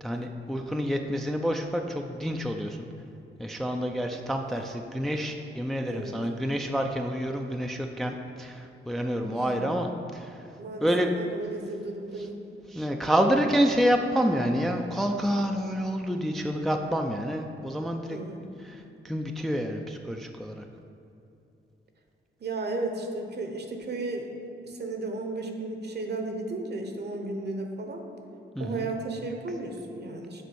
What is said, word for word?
hani uykunun yetmesini boş ver, çok dinç oluyorsun. E şu anda gerçi tam tersi. Güneş, yemin ederim sana, güneş varken uyuyorum, güneş yokken uyanıyorum, o ayrı ama öyle yani kaldırırken şey yapmam yani, ya kalkar öyle oldu diye çığlık atmam yani. O zaman direkt gün bitiyor yani psikolojik olarak. Ya evet, işte köy, işte köye senede on beş günlük şeylerle gidince, işte on günlüğüne falan, Hı o hı. hayata şey yapamıyorsun yani şimdi.